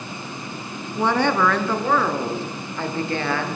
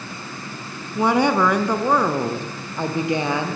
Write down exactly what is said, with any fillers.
"Whatever in the world," I began.